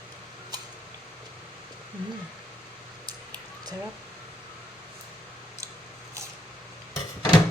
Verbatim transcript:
음, sarap.